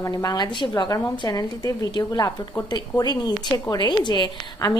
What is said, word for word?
মানে বাংলাদেশি ব্লগার মম চ্যানেলটিতে ভিডিওগুলো আপলোড করতে করিনি ইচ্ছে করে, যে আমি